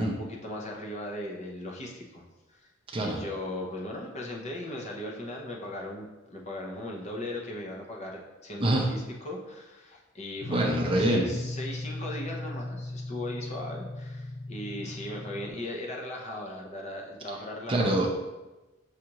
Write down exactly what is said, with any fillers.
un poquito más arriba de, del logístico. Claro. Y yo, pues bueno, me presenté y me salió al final, me pagaron, me pagaron como el doble de lo que me iban a pagar siendo Ajá. logístico. Y fueron bueno, seis, cinco días nomás, estuvo ahí suave. Y sí, me fue bien. Y era relajado, la verdad, el trabajo era relajado. Claro.